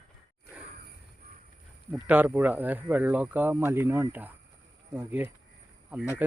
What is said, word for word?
മുട്ടാർപ്പുഴ, അതായത് വെള്ളമൊക്കെ മലിനമാണ് കേട്ടോ. നോക്കിയേ, അന്നൊക്കെ